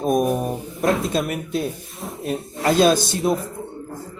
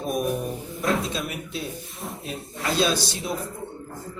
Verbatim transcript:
o prácticamente eh, haya sido